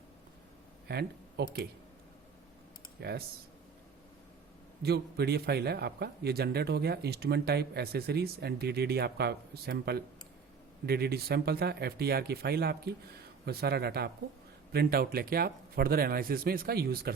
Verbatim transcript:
And okay. Yes, जो PDF file है आपका ये जनरेट हो गया। Instrument type accessories and DDD आपका सैंपल, डीडीडी सैंपल था, एफटीआर की फाइल आपकी, और सारा डाटा आपको प्रिंट आउट लेके आप फर्दर एनालिसिस में इसका यूज कर